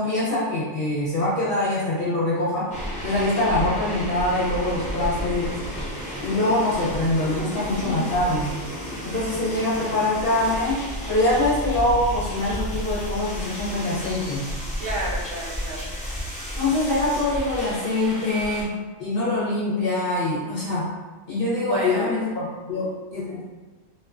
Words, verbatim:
piensa que, que se va a quedar ahí hasta que lo recoja, pues ahí está la ropa limpiada y luego los trastes, y luego no sé, por ejemplo, le gusta mucho la carne, entonces se viene a preparar carne, pero ya sabes que luego cocinar un tipo de cosas que se ponen de aceite. Ya, ya, ya. Entonces deja todo lleno de aceite y no lo limpia, y, o sea, y yo digo, bueno, yo,